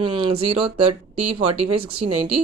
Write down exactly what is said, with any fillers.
zero, thirty, forty-five, sixty, ninety.